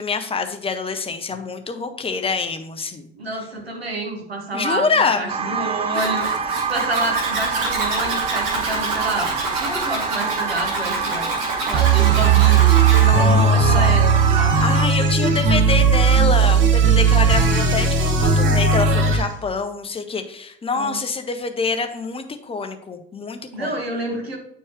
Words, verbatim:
minha fase de adolescência muito roqueira, emo, assim. Nossa, eu também. Passar lápis Jura? debaixo do olho, passar lápis debaixo do olho, ficar escutando, sei lá, uns rock mais pesados, mas, sei lá, Deus Bobinho. Nossa, é. Ai, eu tinha o D V D dela, o D V D que ela gravou até, tipo, uma turnê que ela foi pro Japão, não sei o quê. Nossa, esse D V D era muito icônico, muito Não, icônico. eu lembro que